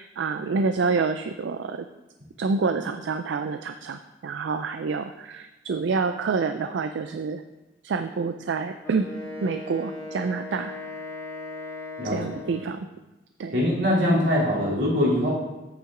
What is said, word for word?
啊、那个时候有许多中国的厂商、台湾的厂商，然后还有主要客人的话就是散布在美国、加拿大这样的地方。对，诶，那这样太好了。如果以后